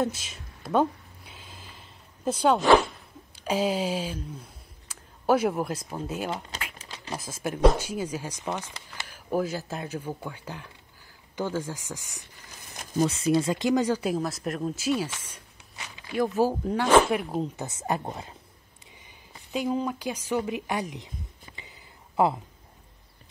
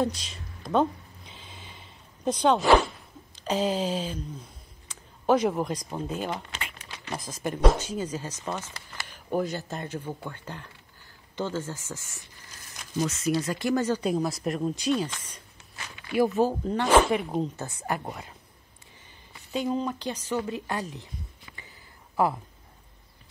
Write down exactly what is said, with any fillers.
Tá bom? Pessoal, é... hoje eu vou responder, ó, nossas perguntinhas e respostas. Hoje à tarde eu vou cortar todas essas mocinhas aqui, mas eu tenho umas perguntinhas e eu vou nas perguntas agora. Tem uma que é sobre ali. Ó,